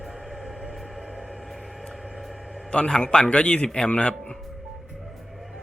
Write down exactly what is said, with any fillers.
ตอนถังปั่นก็ยี่สิบแอมป์นะครับ